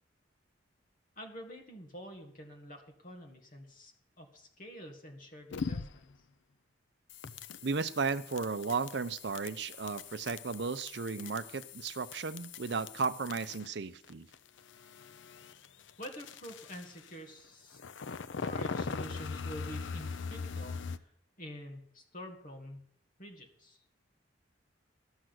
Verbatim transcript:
Aggravating volume can unlock economies and s- of scales and shared investments. We must plan for long-term storage of recyclables during market disruption without compromising safety. Weatherproof and secure storage solutions will be in critical in storm-prone regions.